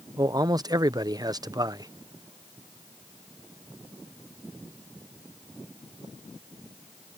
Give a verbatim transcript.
Oh, almost everybody has to buy.